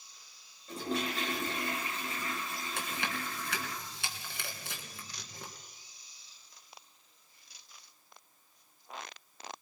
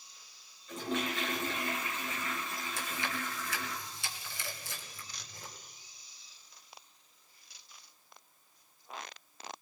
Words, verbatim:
(no speech)